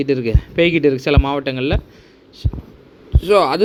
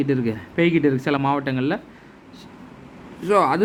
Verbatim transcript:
இருக்குது பெய்கிட்டு இருக்குது சில மாவட்டங்களில். ஸோ அது